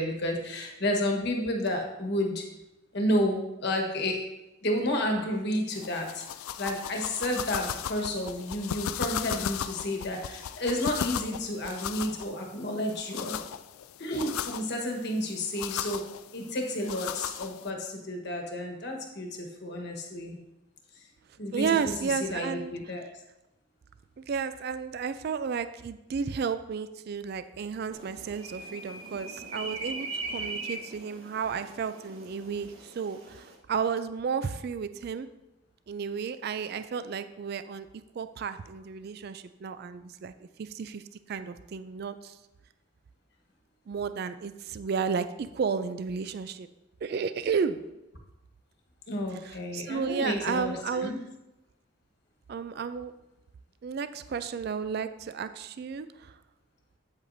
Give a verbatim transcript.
because there's some people that would no like it, they will not agree to that. Like I said that because of you, you prompted me to say that it's not easy to admit or acknowledge your some certain things you say. So it takes a lot of guts to do that, and that's beautiful. Honestly, it's beautiful Yes, to see yes, that you and did that. yes, and I felt like it did help me to like enhance my sense of freedom because I was able to communicate to him how I felt in a way. So I was more free with him in a way. I, I felt like we're on equal path in the relationship now, and it's like a fifty-fifty kind of thing, not more than it's we are like equal in the relationship. Okay, So that yeah, makes a lot of um I would sense. um I would, next question I would like to ask you,